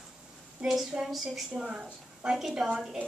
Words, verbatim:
They swim sixty miles. Like a dog, it